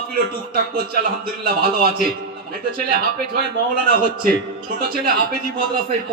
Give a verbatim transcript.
Kilo টুকটাক করছে আলহামদুলিল্লাহ ভালো আছে। একটা ছেলে হাফেজ হয়ে মাওলানা হচ্ছে, ছোট ছেলে হাফেজি মাদ্রাসায়